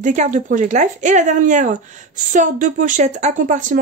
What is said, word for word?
des cartes de Project Life. Et la dernière sorte de pochette à compartiment